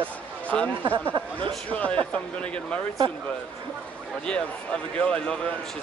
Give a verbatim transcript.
I'm, I'm not sure if I'm gonna get married soon, but, but yeah, I have a girl, I love her, and she's